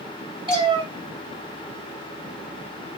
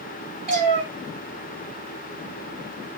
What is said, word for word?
(no speech)